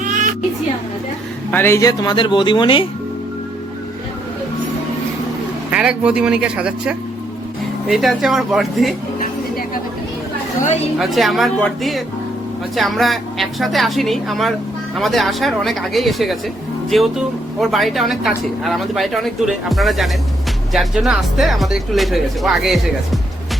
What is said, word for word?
আর এই যে তোমাদের বৌদিমণি আর এক বৌদিমণিকে সাজাচ্ছে। এইটা হচ্ছে আমার বর্দি, হচ্ছে আমার বর্দি হচ্ছে আমরা একসাথে আসিনি, আমার আমাদের আসার অনেক আগেই এসে গেছে, যেহেতু ওর বাড়িটা অনেক কাছে আর আমাদের বাড়িটা অনেক দূরে আপনারা জানেন, যার জন্য আসতে আমাদের একটু লেট হয়ে গেছে, ও আগে এসে গেছে।